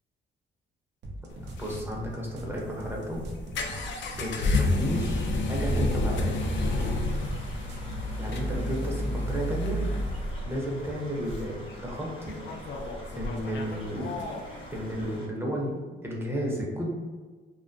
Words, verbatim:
Posando questa per lei con la ragione e hai detto vabbè la vita più possiamo credere l'esoterio الخط اللي هو الجهاز الكتب